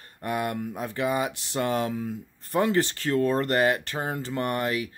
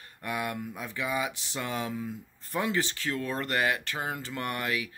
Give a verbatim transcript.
Um, I've got some fungus cure that turned my